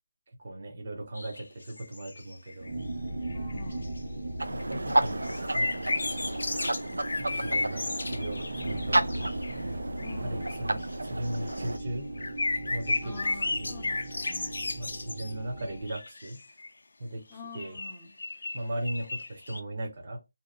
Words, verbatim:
結構ね、いろいろ考えちゃったりすることもあると思うけど、うん、なんか治療をすると、ある意味その自分の集中もできるし、まあ、自然の中でリラックスもできて、まあ、周りにほとんど人もいないから、